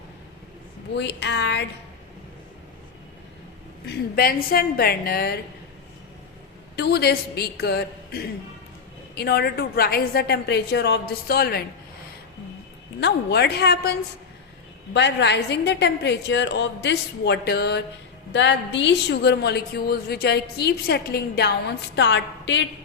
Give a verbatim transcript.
we add Bunsen burner to this beaker in order to rise the temperature of the solvent. Now what happens? By rising the temperature of this water, the these sugar molecules which are keep settling down started